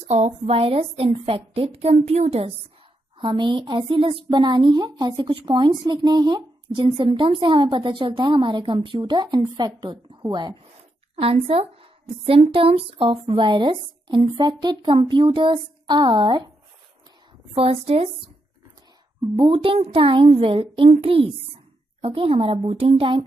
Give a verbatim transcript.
of virus infected computers. हमें ऐसी list बनानी है, ऐसे कुछ पॉइंट्स लिखने हैं जिन सिम्टम्स से हमें पता चलता है हमारे कंप्यूटर इन्फेक्ट हुआ है. Answer, the symptoms of virus infected computers are, first is booting time will increase. Okay, हमारा बूटिंग टाइम